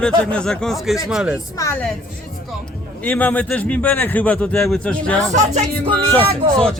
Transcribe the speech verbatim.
Kureczek na zakąskę i smalec. Smalec, wszystko. I mamy też bimberek chyba tutaj, jakby coś chciał. Soczek z kumijaku. Soczek.